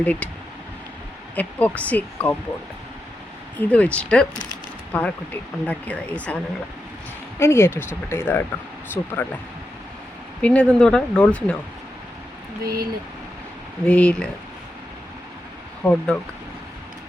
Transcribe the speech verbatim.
Epoxy compound ഇത് വെച്ചിട്ട് പാറക്കുട്ടി ഉണ്ടാക്കിയതാണ് ഈ സാധനങ്ങൾ. എനിക്ക് ഏറ്റവും ഇഷ്ടപ്പെട്ട ഇതാ കേട്ടോ, സൂപ്പറല്ലേ. പിന്നെ ഇതെന്തോടെ ഡോൾഫിനോ വെയിൽ വെയിൽ ഹോട്ട് ഡോഗ്